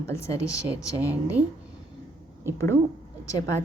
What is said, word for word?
Compulsory share చేయండి. ఇప్పుడు చపాతీ